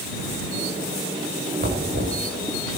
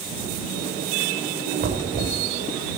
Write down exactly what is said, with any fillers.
(no speech)